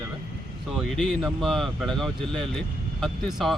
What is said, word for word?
so ಇಡೀ ನಮ್ಮ ಬೆಳಗಾವಿ ಜಿಲ್ಲೆಯಲ್ಲಿ ಹತ್ತಿ ಸಾ